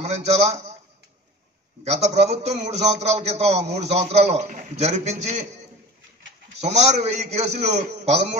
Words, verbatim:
గమనించాలా గత ప్రభుత్వం మూడు సంవత్సరాల క్రితం మూడు సంవత్సరాలు జరిపించి సుమారు వెయ్యి కేసులు పదమూడు